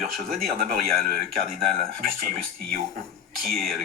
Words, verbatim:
Plusieurs choses à dire. D'abord, il y a le cardinal Bustillo, qui est le